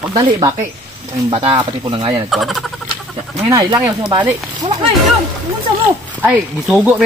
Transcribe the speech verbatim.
Magdali, bakit? Ang bata pati po na nga yan. Ngayon na, ilang yung sumabali. Wala kayo, Jong. Kumunta mo. Ay, gisugo.